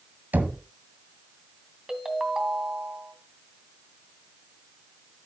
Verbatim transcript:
(no speech)